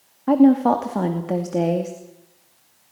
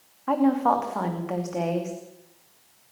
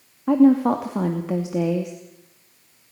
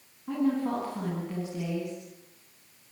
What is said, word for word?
I'd no fault to find with those days.